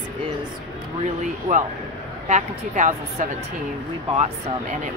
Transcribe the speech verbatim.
Is really, well, back in two thousand seventeen we bought some and it